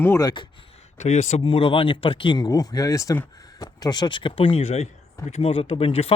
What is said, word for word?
Murek to jest obmurowanie parkingu. Ja jestem troszeczkę poniżej. Być może to będzie fajne.